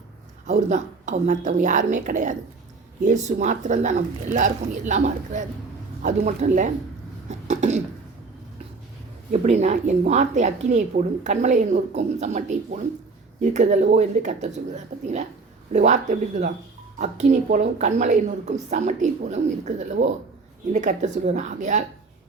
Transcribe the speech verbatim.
அவர் தான், அவர் மற்றவங்க யாருமே கிடையாது. இயேசு மாத்திரம்தான் நமக்கு எல்லாருக்கும் எல்லாமா இருக்கிறாரு. அது மட்டும் இல்லை, எப்படின்னா என் வார்த்தை அக்கினியை போடும், கண்மலையை நொறுக்கும் சம்மட்டியை போடும் இருக்கிறதல்லவோ என்று கர்த்தர் சொல்கிறார். பார்த்தீங்களா, அப்படி வார்த்தை எப்படி இருக்குதான்? அக்கினி போலவும் கண்மலையை நொறுக்கும் சம்மட்டியை போலவும் இருக்கிறதல்லவோ என்று கர்த்தர் சொல்கிறார். ஆகையால்